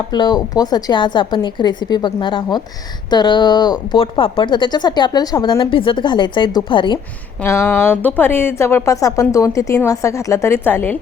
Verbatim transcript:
आपलं उपवासाची आज आपण एक रेसिपी बघणार आहोत. तर बोट पापड. तर त्याच्यासाठी आपल्याला साबुदाणा भिजत घालायचा आहे दुपारी. दुपारी जवळपास आपण दोन ते तीन वाजता घातला तरी चालेल.